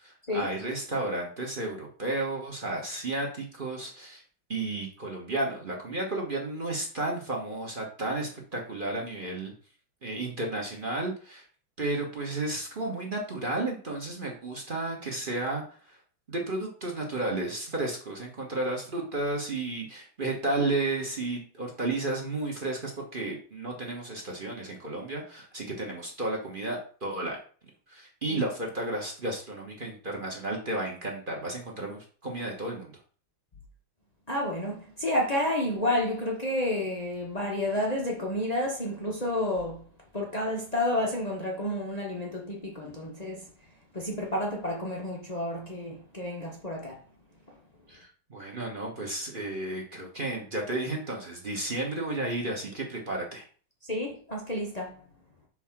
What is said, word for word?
Sí. Hay restaurantes europeos, asiáticos y colombianos. La comida colombiana no es tan famosa, tan espectacular a nivel eh, internacional, pero pues es como muy natural, entonces me gusta que sea de productos naturales, frescos. Encontrarás frutas y vegetales y hortalizas muy frescas porque no tenemos estaciones en Colombia, así que tenemos toda la comida todo el año. Y la oferta gras- gastronómica internacional te va a encantar. Vas a encontrar comida de todo el mundo. Ah, bueno. Sí, acá igual, yo creo que variedades de comidas, incluso por cada estado vas a encontrar como un alimento típico, entonces, pues sí, prepárate para comer mucho ahora que, que vengas por acá. Bueno, no, pues eh, creo que ya te dije entonces, diciembre voy a ir, así que prepárate. ¿Sí? Más que lista.